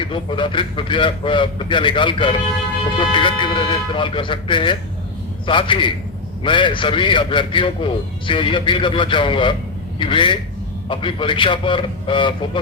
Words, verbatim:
दो अतिरिक्त प्रतियां प्रतियां निकाल कर उसको टिकट की तरह से इस्तेमाल कर सकते हैं। साथ ही मैं सभी अभ्यर्थियों को से ये अपील करना चाहूंगा कि वे अपनी परीक्षा पर फोकस